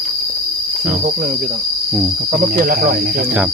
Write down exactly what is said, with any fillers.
สี่หกหนึ่งพี่น้องเขามาเปลี่ยนหลักร้อยครับ